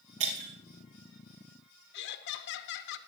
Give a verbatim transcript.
(no speech)